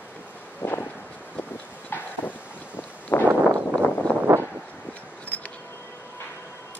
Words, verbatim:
(no speech)